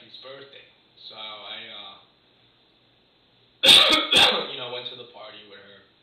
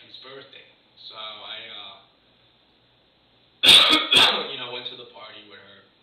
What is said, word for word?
his birthday. So I, uh, you know, went to the party with her.